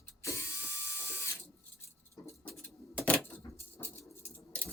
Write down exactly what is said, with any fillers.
(no speech)